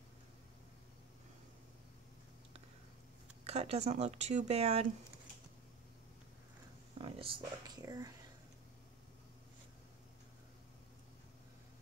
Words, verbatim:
Cut doesn't look too bad. Let me just look here.